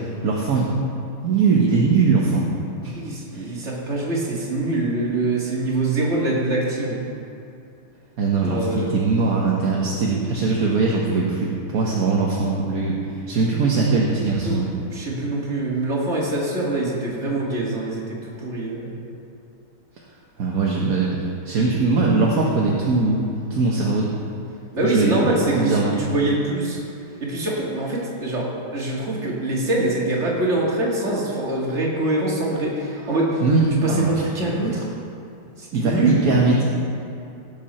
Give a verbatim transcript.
L'enfant, nul, il est nul l'enfant. Ils, ils savent pas jouer, c'est nul, le, c'est le niveau zéro de la de l'active. Ah non, l'enfant il était mort à l'intérieur, c'était à chaque fois que je le voyais, j'en pouvais plus. Pour moi, c'est vraiment l'enfant. Le... Je sais même plus comment il s'appelle, le petit garçon. Je sais plus non plus. L'enfant et sa sœur, là, ils étaient vraiment gays, hein. Ils étaient tout pourris. Ah, moi, je sais même plus. Moi, l'enfant prenait tout, tout mon cerveau. Bah oui, c'est normal, c'est que tu voyais le plus. Et puis surtout, en fait, genre, je trouve que les scènes, elles étaient racolées entre elles sans vraie cohérence, sans vraie. En mode, oui, tu passais d'un truc à l'autre. Il va hyper vite.